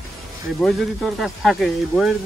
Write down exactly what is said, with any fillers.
এই বই যদি তোর কাছে থাকে, এই বইয়ের